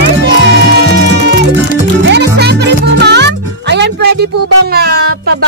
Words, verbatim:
Ayan, siyempre po, ma'am. Ayan, pwede po bang uh, paba